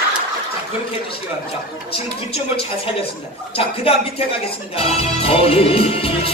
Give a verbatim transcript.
자, 그렇게 해주시기 바랍니다. 지금 그 춤을 잘 살렸습니다. 자, 그 다음 밑에 가겠습니다.